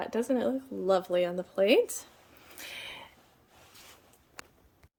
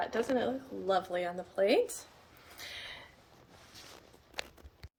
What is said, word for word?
Doesn't it look lovely on the plate?